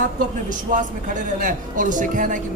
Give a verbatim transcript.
आपको अपने विश्वास में खड़े रहना है और उसे कहना है कि